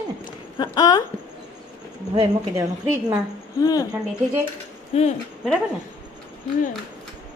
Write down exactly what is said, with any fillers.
હા હવે મૂકી દેવાનું ફ્રીજમાં ઠંડી થઈ જાય બરાબર ને હમ